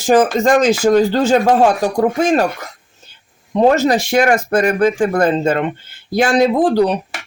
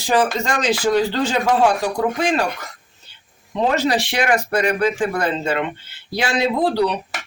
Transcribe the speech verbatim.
що залишилось дуже багато крупинок, можна ще раз перебити блендером. Я не буду,